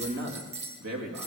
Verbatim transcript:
Another very large